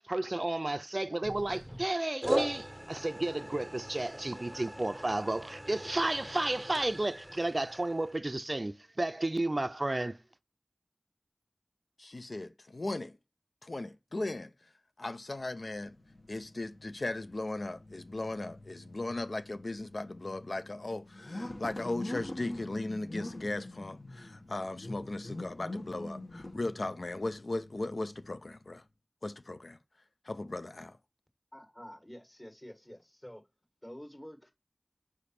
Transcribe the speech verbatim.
person on my segment. They were like, that ain't me. I said, get a grip. It's Chat G P T four fifty. It's fire, fire, fire, Glenn. Then I got twenty more pictures to send you. Back to you, my friend. She said twenty, twenty. Glenn, I'm sorry, man. It's this, the chat is blowing up. It's blowing up. It's blowing up like your business about to blow up, like a oh, like an old church deacon leaning against the gas pump, um, smoking a cigar, about to blow up. Real talk, man. What's what's what, what's the program, bro? What's the program? Help a brother out. Uh-huh. Yes, yes, yes, yes. So those were